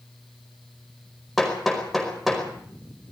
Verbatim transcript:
(no speech)